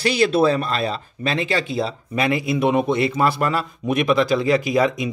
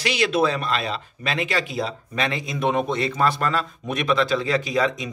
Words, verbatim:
ये दो एम आया, मैंने क्या किया, मैंने इन दोनों को एक मास माना, मुझे पता चल गया कि यार इन